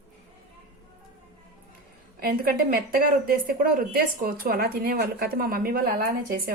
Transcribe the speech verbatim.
ఎందుకంటే మెత్తగా రుద్దేస్తే కూడా రుద్దేసుకోవచ్చు, అలా తినేవాళ్ళు. కాకపోతే మా మమ్మీ వాళ్ళు అలానే చేసేవాళ్ళు.